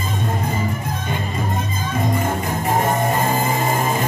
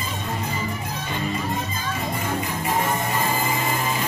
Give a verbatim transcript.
(no speech)